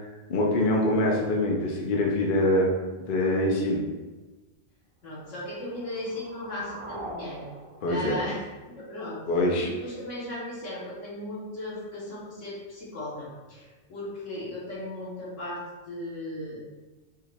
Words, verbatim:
uma opinião como essa da minha, de seguir a vida de ensino. Pronto, só que a vida do ensino não dá assim tanto dinheiro. Pois é, Ah, pronto. E pois. depois também já me disseram que eu tenho muita vocação para ser psicóloga, porque eu tenho muita parte de